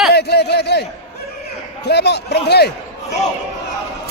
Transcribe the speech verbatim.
Clay, Clay, Clay, Clay. Clay, Clay,